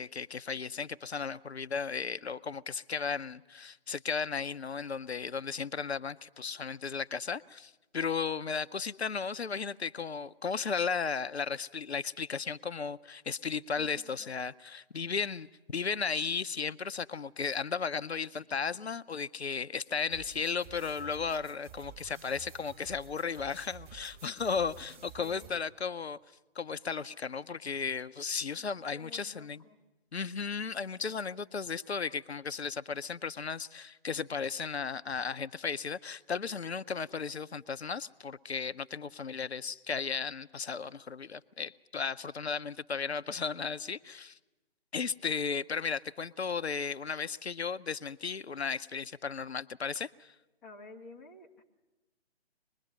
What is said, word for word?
que, que fallecen, que pasan a la mejor vida, eh, luego como que se quedan, se quedan ahí, ¿no? En donde, donde siempre andaban, que pues usualmente es la casa. Pero me da cosita, ¿no? O sea, imagínate cómo, cómo será la, la, respli- la explicación como espiritual de esto. O sea, viven, viven ahí siempre, o sea, como que anda vagando ahí el fantasma, o de que está en el cielo, pero luego ar- como que se aparece, como que se aburre y baja. O, o cómo estará como, como esta lógica, ¿no? Porque, pues sí, o sea, hay Muy muchas anécdotas. loco. Hay muchas anécdotas de esto, de que como que se les aparecen personas que se parecen a, a- a gente fallecida. Tal vez a mí nunca me han parecido fantasmas porque no tengo familiares que hayan pasado a mejor vida. Eh, afortunadamente todavía no me ha pasado nada así. Este, pero mira, te cuento de una vez que yo desmentí una experiencia paranormal, ¿te parece? A ver, dime.